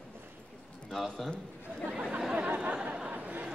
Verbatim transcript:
Nothing.